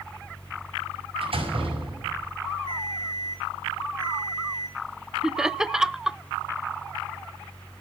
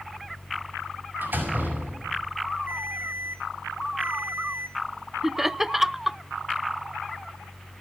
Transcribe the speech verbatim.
(no speech)